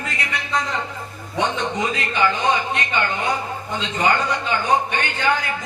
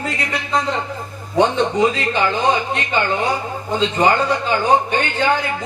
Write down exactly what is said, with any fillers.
ಬಿತ್ತಂದ್ರ ಒಂದು ಗೋಧಿ ಕಾಳು, ಅಕ್ಕಿ ಕಾಳು, ಒಂದು ಜ್ವಾಳದ ಕಾಳು ಕೈ ಜಾರಿ